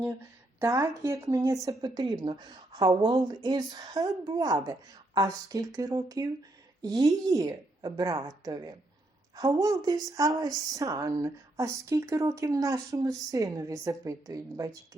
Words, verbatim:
так, як мені це потрібно. How old is her brother? А скільки років її братові? How old is our son? А скільки років нашому синові, запитують батьки.